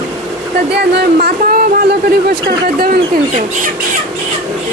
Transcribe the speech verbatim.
তা দেন ওই মাথাও ভালো করে পরিষ্কার করে দেবেন কিন্তু।